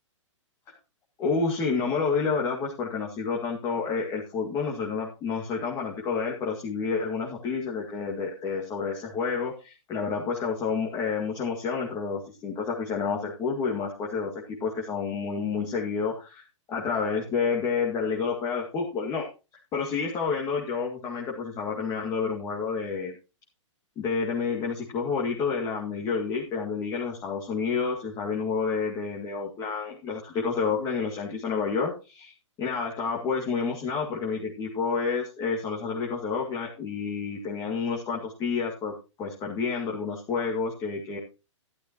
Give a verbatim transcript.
Uh, sí, no me lo vi, la verdad, pues porque no sigo tanto eh, el fútbol, no soy, no, no soy tan fanático de él, pero sí vi algunas noticias de que, de, de- sobre ese juego, que la verdad pues causó eh, mucha emoción entre los distintos aficionados del fútbol y más pues de dos equipos que son muy, muy seguidos a través de, de, de la Liga Europea de Fútbol, ¿no? Pero sí estaba viendo, yo justamente pues estaba terminando de ver un juego de de, de, mi, de mis equipos favoritos de la Major League, de la Liga en los Estados Unidos. Estaba viendo un juego de, de, de Oakland, los Atléticos de Oakland y los Yankees de Nueva York. Y nada, estaba pues muy emocionado porque mi equipo es, eh, son los Atléticos de Oakland y tenían unos cuantos días pues, pues perdiendo algunos juegos que, que